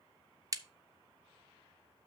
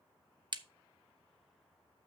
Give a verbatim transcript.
(no speech)